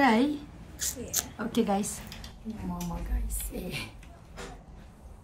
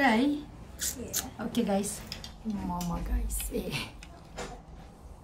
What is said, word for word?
Hey. Yeah. Okay guys. Mama guys. Eh.